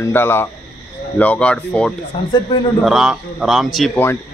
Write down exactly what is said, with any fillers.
Mandala, Logard Fort, Ra Ramchi Point.